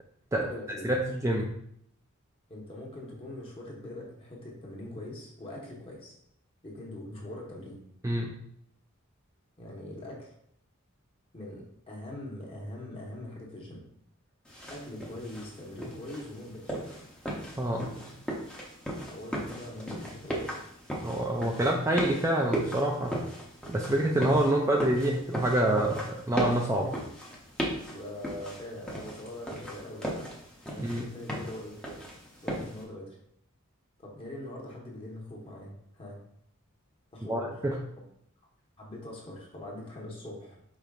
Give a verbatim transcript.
ت- تأثيرات الجيم. انت ممكن تكون مش واخد بالك من حته تمرين كويس واكل كويس. الاتنين دول مش مجرد تمرين. مم. يعني الاكل من اهم اهم اهم الحاجات في الجيم. اكل كويس، تمرين كويس، ونوم كويس. اه، هو ده فعلاً حاجة كويسة. هو هو كلام حقيقي فعلا بصراحة. بس فكرة إن هو النوم بدري دي بتبقى حاجة نوعا ما صعبة. يبقى فعلا هو سؤال أوي. مم. تاني كده هو ايه؟ يقول لك النهارده بدري. طب جالي النهارده حد بالليل نخرج معاه، ها؟ ده حوار. حبيت اسهر، طب عندي امتحان الصبح.